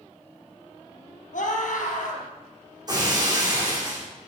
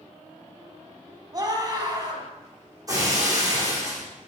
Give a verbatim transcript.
(no speech)